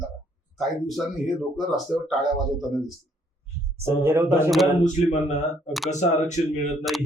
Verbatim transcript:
काही दिवसांनी हे लोक रस्त्यावर टाळ्या वाजवताना दिसतात. मुस्लिमांना कसं आरक्षण मिळत नाही